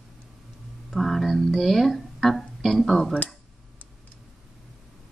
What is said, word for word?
Bottom there, up and over.